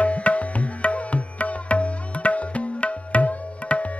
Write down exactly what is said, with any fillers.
(no speech)